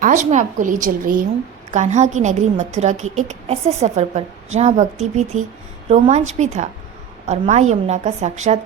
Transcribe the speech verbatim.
आज मैं आपको ले चल रही हूँ कान्हा की नगरी मथुरा की एक ऐसे सफ़र पर जहाँ भक्ति भी थी, रोमांच भी था और माँ यमुना का साक्षात